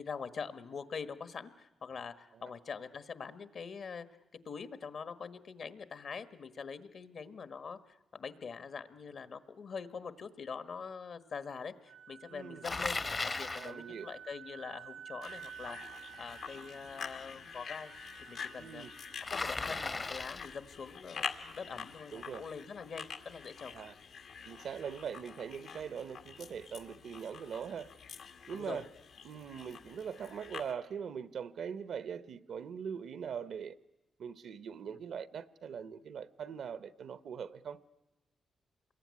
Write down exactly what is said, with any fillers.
Ra ngoài chợ mình mua cây nó có sẵn, hoặc là ở ngoài chợ người ta sẽ bán những cái, ơ, cái túi mà trong đó nó có những cái nhánh người ta hái thì mình sẽ lấy những cái nhánh mà nó, à, bánh tẻ, dạng như là nó cũng hơi có một chút gì đó nó già già đấy, mình sẽ về mình Ừm, rắc lên. Đặc biệt là đối với mình những hiểu. loại cây như là húng chó này, hoặc là, à, cây, a, ngò gai thì mình chỉ cần, ờ, Ừm, cắt một đoạn thân và cái lá mình dâm xuống, ơ, đất ẩm thôi là đúng nó rồi. cũng lên rất là nhanh, rất là dễ trồng. À, chính xác là như vậy, mình thấy những cái cây đó nó cũng có thể trồng được từ nhánh của nó ha. Nhưng Đúng mà, rồi. ừm, mình cũng rất là thắc mắc là khi mà mình trồng cây như vậy á, thì có những lưu ý nào để mình sử dụng những cái loại đất hay là những cái loại phân nào để cho nó phù hợp hay không?